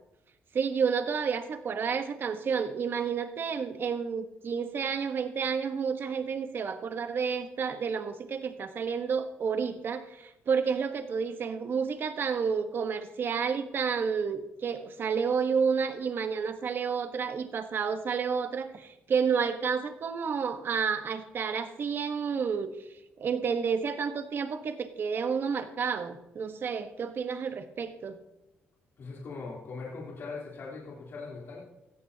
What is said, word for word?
Sí, y uno todavía se acuerda de esa canción. Imagínate en, en quince años, veinte años, mucha gente ni se va a acordar de esta, de la música que está saliendo ahorita, porque es lo que tú dices, música tan comercial y tan que sale hoy una y mañana sale otra y pasado sale otra, que no alcanza como a, a estar así en, en tendencia tanto tiempo que te quede uno marcado. No sé, ¿qué opinas al respecto? Pues es como comer con cuchara desechable y con cuchara de metal.